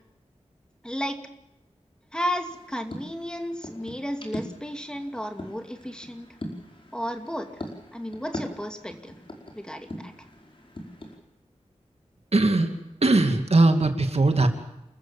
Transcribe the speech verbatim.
Like, has convenience made us less patient or more efficient, or both? I mean, what's your perspective regarding that? Uh, but before that,